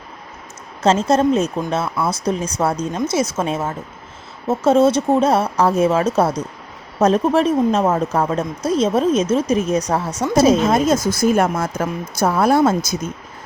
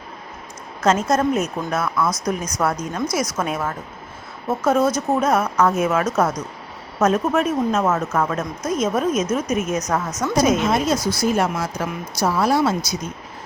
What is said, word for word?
కనికరం లేకుండా ఆస్తుల్ని స్వాధీనం చేసుకునేవాడు. ఒక్కరోజు కూడా ఆగేవాడు కాదు. పలుకుబడి ఉన్నవాడు కావడంతో ఎవరు ఎదురు తిరిగే సాహసం చేయలేదు. భార్య సుశీల మాత్రం చాలా మంచిది.